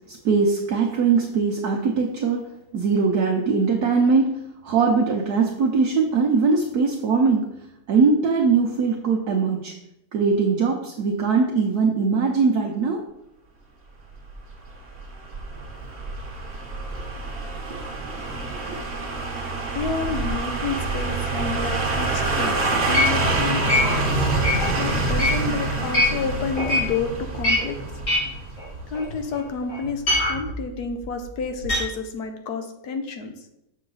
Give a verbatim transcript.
space scattering, space architecture, zero gravity entertainment, orbital transportation, and even space farming. An entire new field could emerge, creating jobs we can't even imagine right now. Yeah, maybe space and uh, doesn't that also open the door to conflicts? Countries or companies competing for space resources might cause tensions.